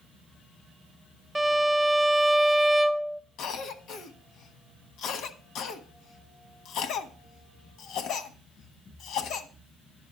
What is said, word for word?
(no speech)